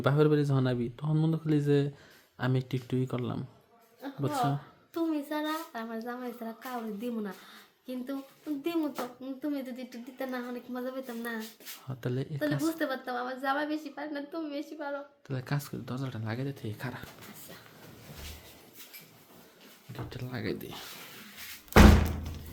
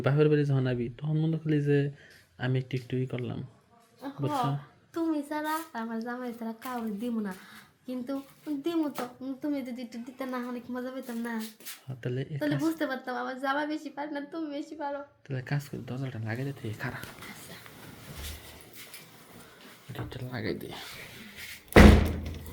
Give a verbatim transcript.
বাপের বাড়ি যখন আবি তখন মনে করলি যে আমি একটু একটুই করলাম, বুঝছো? তুমি ছাড়া আমার জামাই ছাড়া কাউরে দিব না, কিন্তু দিমু তো তুমি যদি একটু দিতে না অনেক মজা পেতাম না। তাহলে তাহলে বুঝতে পারতাম আমার জামাই বেশি পারে না, তুমি বেশি পারো। তাহলে কাজ করে দরজাটা লাগিয়ে দিতে খারাপ লাগিয়ে দিই।